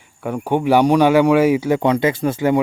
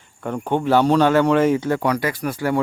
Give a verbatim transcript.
कारण खूप लांबून आल्यामुळे इथले कॉन्टॅक्ट्स नसल्यामुळे